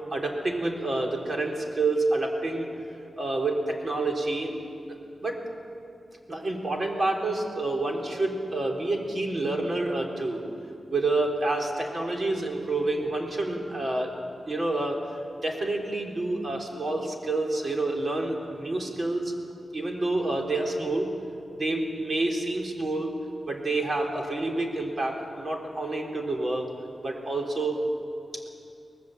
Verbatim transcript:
adapting with uh, the current skills, adapting uh, with technology. But the important part is uh, one should uh, be a keen learner uh, too. Whether as technology is improving, one should uh, you know uh, definitely do uh, small skills. You know, learn new skills, even though uh, they are small. They may seem small, but they have a really big impact not only into the work but also